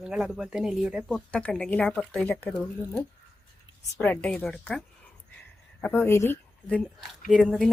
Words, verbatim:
നിങ്ങൾ അതുപോലെ തന്നെ എലിയുടെ പൊത്തൊക്കെ ഉണ്ടെങ്കിൽ ആ പൊത്തയിലൊക്കെ ഇതുപോലെ ഒന്ന് സ്പ്രെഡ് ചെയ്ത് കൊടുക്കാം. അപ്പോൾ എലി ഇത് വരുന്നതിന്